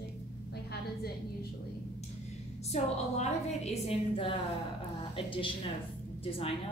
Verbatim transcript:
Like, how does it usually? So a lot of it is in the uh, addition of design